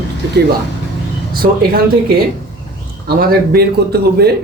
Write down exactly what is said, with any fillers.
টি বার। So এখান থেকে আমাদের বের করতে হবে